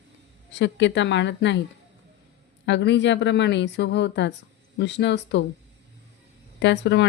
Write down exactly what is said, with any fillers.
शक्यता मानत नाहीत. अग्नी ज्याप्रमाणे स्वभावताच उष्ण असतो त्याचप्रमाणे